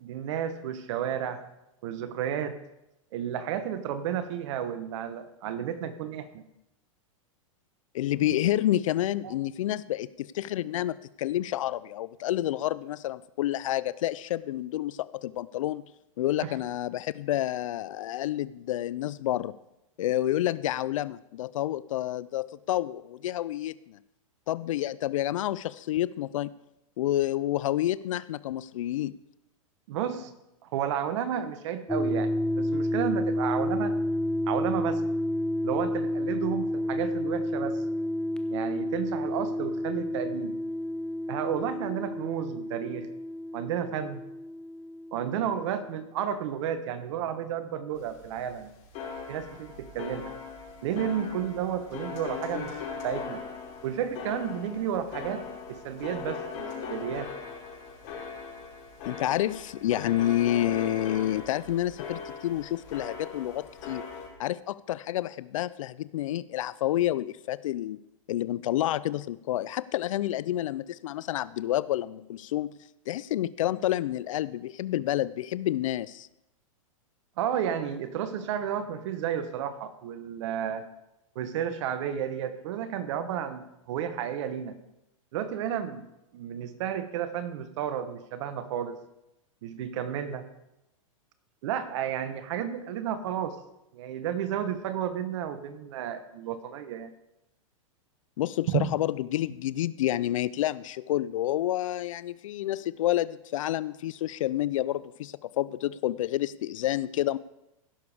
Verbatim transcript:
دي الناس والشوارع والذكريات، الحاجات اللي اتربينا فيها واللي عل- علمتنا نكون احنا. اللي بيقهرني كمان ان في ناس بقت تفتخر انها ما بتتكلمش عربي او بتقلد الغرب مثلا في كل حاجه. تلاقي الشاب من دول مسقط البنطلون ويقول لك انا بحب اقلد الناس بره، ويقول لك دي عولمه، ده طو... ده تطور ودي هويتنا. طب يا... طب يا جماعه وشخصيتنا طيب، و- وهويتنا احنا كمصريين. بص، هو العولمه مش عيب قوي يعني، بس المشكله لما تبقى عولمه عولمه بس، اللي هو انت بتقلدهم في الحاجات الوحشه بس، يعني تمسح الاصل وتخلي التقليد. اه والله احنا عندنا كنوز وتاريخ، وعندنا فن، وعندنا لغات من أعرق اللغات. يعني اللغة العربية دي أكبر لغة في العالم، في ناس كتير بتتكلمها. ليه نرمي كل دوت ونجري ورا حاجة مش بتاعتنا؟ والفكرة كمان بنجري ورا حاجات السلبيات بس، مش الإيجابيات. انت عارف يعني، انت عارف ان انا سافرت كتير وشفت لهجات ولغات كتير. عارف اكتر حاجة بحبها في لهجتنا ايه؟ العفوية والافات ال- اللي بنطلعها كده تلقائي. حتى الاغاني القديمة لما تسمع مثلا عبد الوهاب ولا ام كلثوم، تحس ان الكلام طالع من القلب، بيحب البلد بيحب الناس. اه يعني التراث الشعبي دوت مفيش زيه الصراحة، وال والسيرة الشعبية ديت كل ده كان بيعبر عن هوية حقيقية لينا. دلوقتي بقينا بنستهلك كده فن مستورد مش شبهنا خالص، مش بيكملنا. لا يعني حاجات بنقلدها خلاص، يعني ده بيزود الفجوة بيننا وبين الوطنية يعني. بص بصراحة برضو الجيل الجديد يعني ما يتلامش كله. هو يعني في ناس اتولدت في عالم فيه سوشيال ميديا، برضو في ثقافات بتدخل بغير استئذان كده